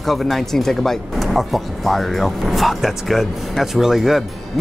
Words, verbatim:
COVID nineteen, take a bite. Oh, fucking fire, yo. Fuck, that's good. That's really good.